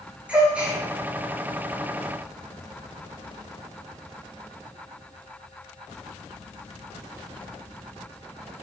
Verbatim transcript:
(no speech)